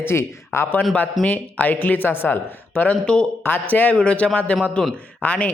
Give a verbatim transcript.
आपण बातमी ऐकलीच असाल, परंतु आजच्या व्हिडिओच्या माध्यमातून आणि